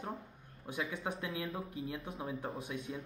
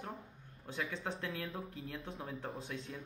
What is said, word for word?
O sea que estás teniendo quinientos noventa o seiscientos